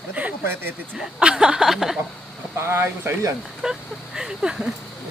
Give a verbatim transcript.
Ba't ako payat etits mo? Ano, papakain ko sa'yo yan.